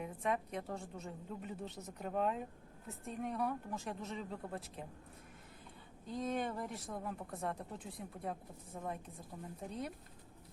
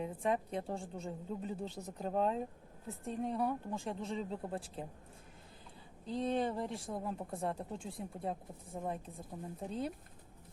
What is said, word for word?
Рецепт я теж дуже люблю, дуже закриваю постійно його, тому що я дуже люблю кабачки. І вирішила вам показати. Хочу всім подякувати за лайки, за коментарі.